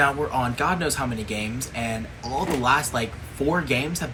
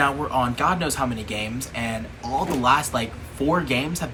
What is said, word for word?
Now we're on God knows how many games, and all the last like four games have